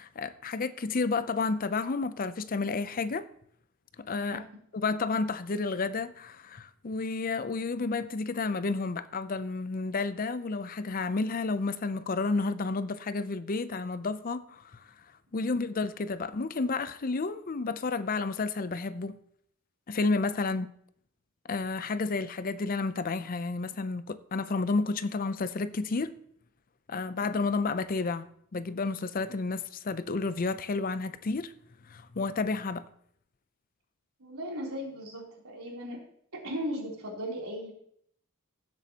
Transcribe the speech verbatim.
حاجات كتير بقى طبعا تبعهم، ما بتعرفيش تعملي اي حاجه. آه، وبقى طبعا تحضير الغدا. و- ويومي بقى يبتدي كده ما بينهم بقى، افضل من ده لده، ولو حاجه هعملها، لو مثلا مقرره النهارده هنضف حاجه في البيت هنضفها. واليوم بيفضل كده بقى. ممكن بقى اخر اليوم بتفرج بقى على مسلسل بحبه، فيلم مثلا. آه، حاجه زي الحاجات دي اللي انا متابعيها. يعني مثلا كنت- انا في رمضان ما كنتش متابعه مسلسلات كتير. آه، بعد رمضان بقى بتابع، بجيب بقى المسلسلات اللي الناس لسه بتقول ريفيوهات حلوه عنها كتير، واتابعها بقى. والله انا زيك بالظبط تقريبا. مش بتفضلي اي